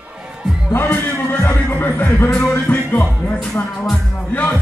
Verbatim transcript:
How many people make a big up yourself and you know the big up? Yes, man, I want to know.